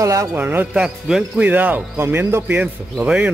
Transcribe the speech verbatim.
al agua, no está bien cuidado, comiendo pienso, ¿lo veis?